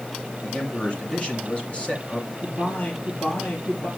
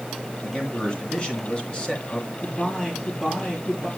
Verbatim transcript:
The Emperor's division was set up. Goodbye, goodbye, goodbye.